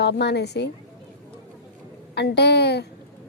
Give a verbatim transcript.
Job మానేసి. అంటే